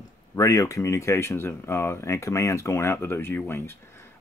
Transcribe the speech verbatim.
radio communications and, uh, and commands going out to those U-wings.